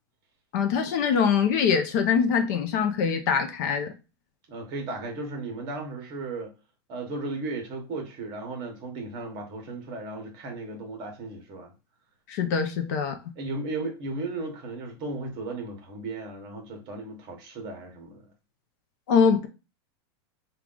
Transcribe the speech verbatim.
哦，它是那种越野车，但是它顶上可以打开的。呃，可以打开，就是你们当时是呃坐这个越野车过去，然后呢从顶上把头伸出来，然后去看那个动物大迁徙是吧？是的，是的。哎有没有没有有没有那种可能，就是动物会走到你们旁边啊，然后找找你们讨吃的还是什么的？哦，